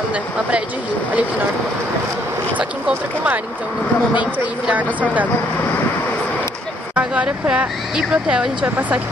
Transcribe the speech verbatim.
Né? Uma praia de rio, olha que enorme. Só que encontra com o mar, então em algum momento aí virar água salgada. Agora pra ir pro hotel a gente vai passar aqui